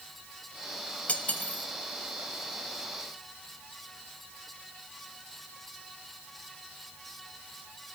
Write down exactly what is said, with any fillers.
(no speech)